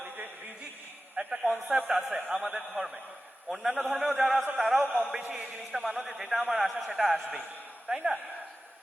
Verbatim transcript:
যে রিজিক একটা কনসেপ্ট আছে আমাদের ধর্মে, অন্যান্য ধর্মেও যারা আছে তারাও কম বেশি এই জিনিসটা মানো যে যেটা আমার আশা সেটা আসবেই, তাই না?